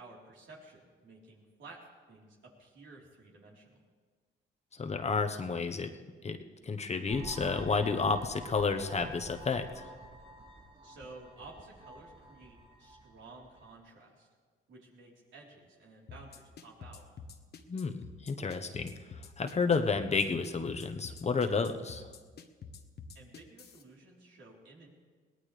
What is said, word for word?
our perception, making flat things appear three-dimensional. So there are some ways it, it contributes. Uh, why do opposite colors have this effect? So opposite colors create strong contrast, which makes edges and boundaries pop out. Hmm, interesting. I've heard of ambiguous illusions. What are those?